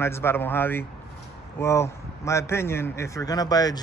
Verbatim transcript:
I just bought a Mojave. Well, my opinion, if you're gonna buy a